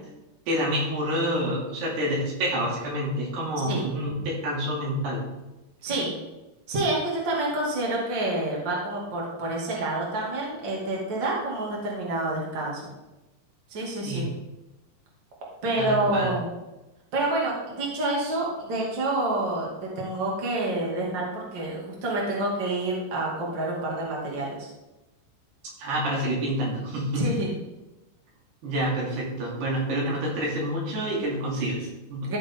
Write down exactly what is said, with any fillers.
te da mejor, eh, o sea, te despeja básicamente, es como Sí, un descanso mental. sí. Sí, es que yo también considero que va como por, por ese lado también, eh, te, te da como un determinado descanso. Sí, sí, sí. Sí, tal cual. Pero, pero bueno, dicho eso, de hecho, te tengo que dejar porque justo me tengo que ir a comprar un par de materiales. Ah, para seguir pintando. Sí. Ya, perfecto. Bueno, espero que no te estreses mucho y que lo consigas.